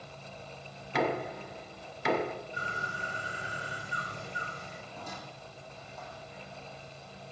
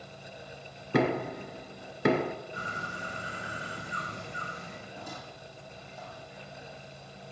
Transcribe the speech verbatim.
(no speech)